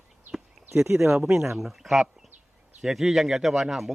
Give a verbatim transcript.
เสียที่แต่ว่าบ่มีน้ำเนาะครับเสียที่ยังเดียวแต่ว่าน้ำ